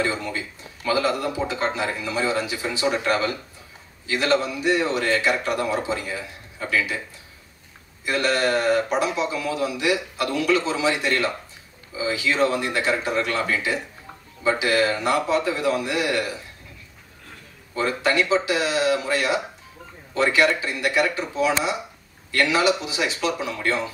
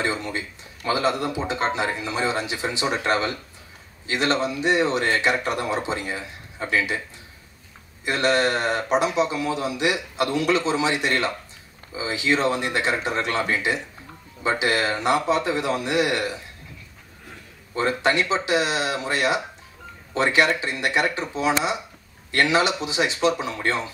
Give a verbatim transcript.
ஒரு மூவி. முதல்ல அதுதான் போட்டு காட்டினாரு, இந்த மாதிரி ஒரு அஞ்சு ஃப்ரெண்ட்ஸோட ட்ராவல், இதில் வந்து ஒரு கேரக்டராக தான் வரப்போறீங்க அப்படின்ட்டு. இதில் படம் பார்க்கும் போது வந்து அது உங்களுக்கு ஒரு மாதிரி தெரியலாம், ஹீரோ வந்து இந்த கேரக்டர் இருக்கலாம் அப்படின்ட்டு. பட்டு நான் பார்த்த விதம் வந்து ஒரு தனிப்பட்ட முறையாக ஒரு கேரக்டர், இந்த கேரக்டர் போனால் என்னால் புதுசாக எக்ஸ்ப்ளோர் பண்ண முடியும்